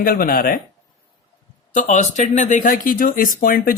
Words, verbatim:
Angle बना रहा है। तो ऑस्टेड ने देखा कि जो इस पॉइंट पे